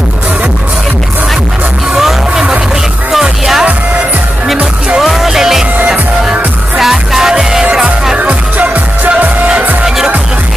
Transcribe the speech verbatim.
me motivó la historia, me motivó el elenco también. O sea, estar, eh, trabajar con compañeros con los que